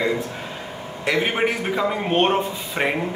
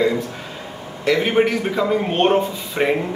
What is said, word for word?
Everybody is becoming more of a friend